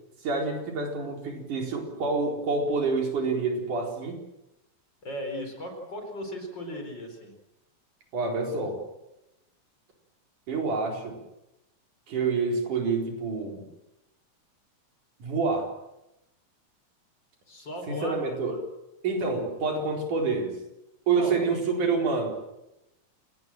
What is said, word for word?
se a gente tivesse todo mundo fictício, qual, qual poder eu escolheria, tipo assim? É isso, qual, qual que você escolheria, assim? Olha, pessoal, eu acho que eu ia escolher, tipo, voar. Só Sinceramente, voar? Eu... então, pode quantos poderes? Ou eu seria um super-humano?